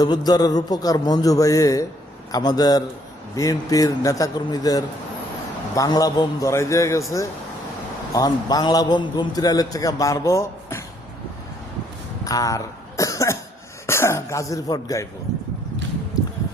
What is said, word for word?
দেবুদ্দারের রূপকার মঞ্জু ভাইয়ে আমাদের বিএনপির নেতাকর্মীদের বাংলা বোম ধরাই দিয়ে গেছে। এখন বাংলা বোম গুমতিরাইলের থেকে মারব আর গাজীর ফট গাইব।